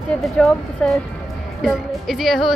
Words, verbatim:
Did the job, so lovely. Is, is he a horse?